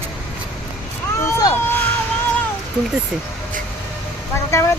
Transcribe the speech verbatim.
তুলতেছি।